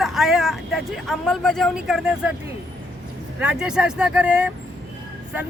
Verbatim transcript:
त्याची अंमलबजावणी करण्यासाठी राज्य शासनाकडे सन